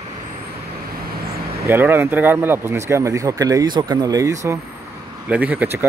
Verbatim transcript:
Y a la hora de entregármela, pues ni siquiera me dijo qué le hizo, qué no le hizo. Le dije que checara